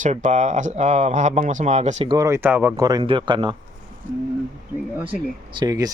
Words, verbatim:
Sir, pa, uh, habang mas maaga siguro, itawag ko rin Dirk, ano? Mm, oh, sige. Sige.